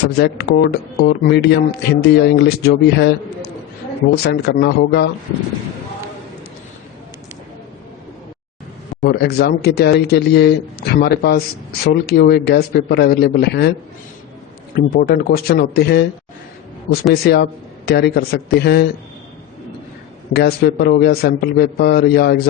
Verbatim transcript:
Subject code और medium Hindi या English जो भी है वो सेंड करना होगा। और एग्ज़ाम की तैयारी के लिए हमारे पास सोल्व किए हुए गैस पेपर अवेलेबल हैं। इम्पोर्टेंट क्वेश्चन होते हैं, उसमें से आप तैयारी कर सकते हैं। गैस पेपर हो गया, सैम्पल पेपर या एग्जाम